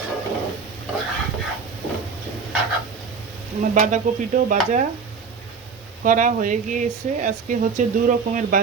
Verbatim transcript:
আমার বাঁধাকপিটাও ভাজা করা হয়ে গিয়েছে। আজকে হচ্ছে দু রকমের